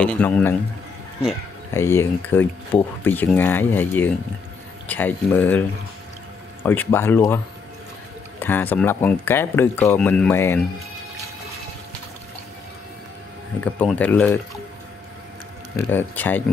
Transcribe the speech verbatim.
nông nắng hay dương khơi pu bị chừng ngái hay dương chạy mưa ôi ba lúa thà sầm lấp con kép đôi cò mình mèn cái bông tay lợt lợt chạy